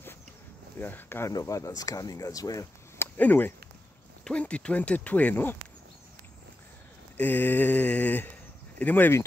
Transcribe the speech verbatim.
There are kind of others coming as well. Anyway, twenty twenty-two, no? Eh,